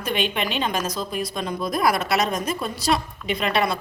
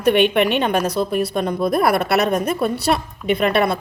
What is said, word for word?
wait பண்ணி நம்ம அந்த சோப்பை யூஸ் பண்ணும்போது அதோட கலர் வந்து கொஞ்சம் டிஃப்ரெண்ட்டாக நமக்கு